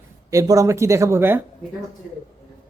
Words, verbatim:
এরপর আমরা কি দেখাবো ভাইয়া? এটা হচ্ছে